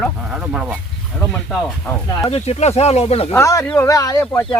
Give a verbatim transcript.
હેડો મળવા હેડો મળતા આવો કેટલા સાલ હવે આયે પહોંચ્યા